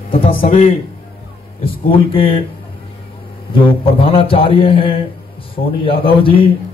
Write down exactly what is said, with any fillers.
तथा सभी स्कूल के जो प्रधानाचार्य हैं सोनी यादव जी,